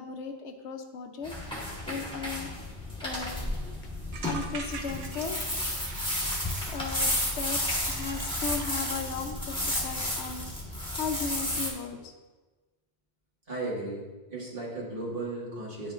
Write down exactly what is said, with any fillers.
collaborate across borders in an uh, unprecedented uh, that has to have a long-term effect on how humans see world. I agree. It's like a global consciousness